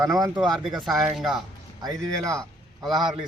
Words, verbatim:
ధనవంతు ఆర్థిక సహాయంగా ఐదు వేల పదహారులు